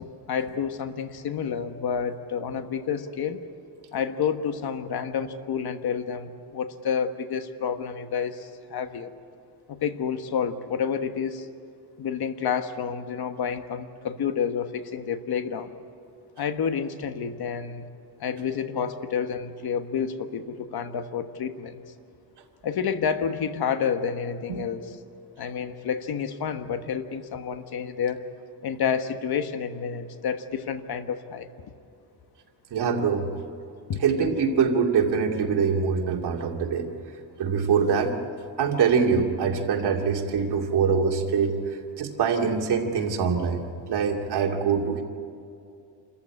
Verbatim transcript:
I'd do something similar, but uh, on a bigger scale. I'd go to some random school and tell them, what's the biggest problem you guys have here? Okay, cool, solved. Whatever it is, building classrooms, you know, buying com- computers or fixing their playground. I'd do it instantly. Then I'd visit hospitals and clear bills for people who can't afford treatments. I feel like that would hit harder than anything else. I mean, flexing is fun, but helping someone change their entire situation in minutes, that's different kind of high. Yeah, bro. Helping people would definitely be the emotional part of the day. But before that, I'm telling you, I'd spend at least three to four hours straight just buying insane things online. Like I'd go to